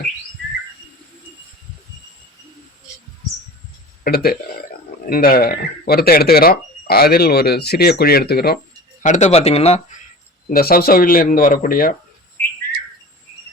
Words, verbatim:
எடுத்து இந்த உரத்தை எடுத்துக்கிறோம். அதில் ஒரு சிறிய குழி எடுத்துக்கிறோம். அடுத்து பார்த்தீங்கன்னா இந்த சவ்சவில் இருந்து வரக்கூடிய